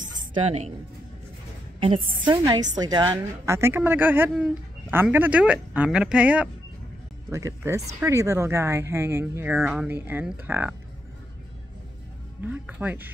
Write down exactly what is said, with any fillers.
stunning. And it's so nicely done. I think I'm gonna go ahead and I'm gonna do it. I'm gonna pay up. Look at this pretty little guy hanging here on the end cap. Not quite sure.